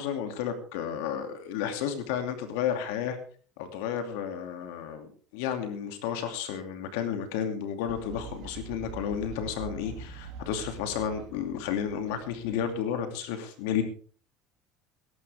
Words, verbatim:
زي ما قلت لك آه، الإحساس بتاع إن أنت تغير حياة أو تغير آه، يعني من مستوى شخص من مكان لمكان بمجرد تدخل بسيط منك، ولو إن أنت مثلا إيه هتصرف مثلا، خلينا نقول معاك مية مليار دولار، هتصرف مليون